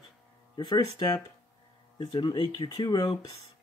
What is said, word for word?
Your first step is to make your two ropes